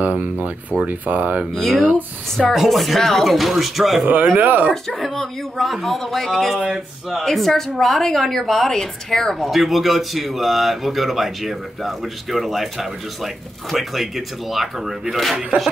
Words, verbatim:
Um, like forty-five minutes. You start to oh my smell. God, you're the worst driver. I know. The worst driver home. You rot all the way because oh, it starts rotting on your body. It's terrible. Dude, we'll go to uh, we'll go to my gym if not. We'll just go to Lifetime and just like quickly get to the locker room. You know what I mean?